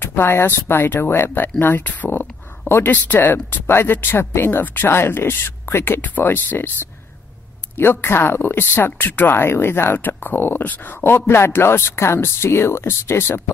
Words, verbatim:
by a spider web at nightfall, or disturbed by the chirping of childish cricket voices. Your cow is sucked dry without a cause, or blood loss comes to you as disappointment.